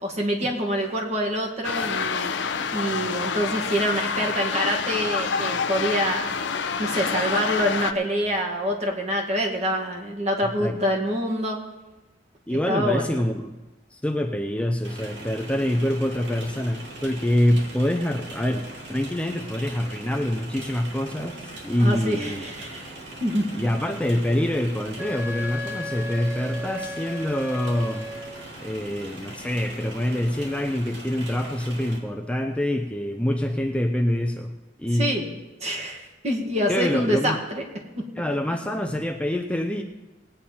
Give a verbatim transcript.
o se metían como en el cuerpo del otro y, y entonces si era una experta en karate eh, podía, no sé, salvarlo en una pelea a otro que nada que ver, que estaba en la otra punta del mundo. Igual me parece bueno. como súper peligroso eso, despertar en el cuerpo de otra persona, porque podés, a ver, tranquilamente podrías arruinarle muchísimas cosas y, ah, sí. y aparte del peligro del conteo, porque a lo mejor, no sé, te despertás siendo, eh, no sé, pero ponele siendo alguien que tiene un trabajo súper importante y que mucha gente depende de eso. Y sí, y hacer un lo, desastre. Lo, claro, lo más sano sería pedirte el día